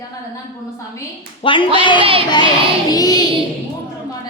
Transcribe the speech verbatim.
மூன்று மாடல்